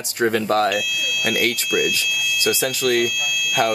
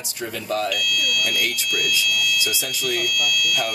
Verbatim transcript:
That's driven by an H bridge. So essentially how